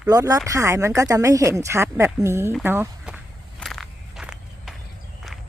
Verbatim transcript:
รถแล้วถ่ายมันก็จะไม่เห็นชัดแบบนี้เนาะ